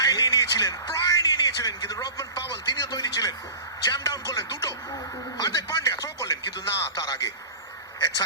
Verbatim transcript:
নিয়ে নিয়েছিলেন প্রায় নিয়ে নিয়েছিলেন কিন্তু রবমান পাওয়েল তিনিও তৈরি ছিলেন, জ্যাম ডাউন করলেন দুটো, হার্দিক পান্ডিয়া থ্রো করলেন কিন্তু না, তার আগে